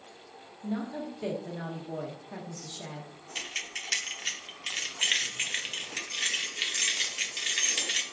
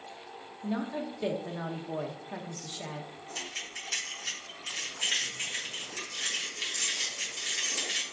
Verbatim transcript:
Not a bit the naughty boy, cried Missus Shagg.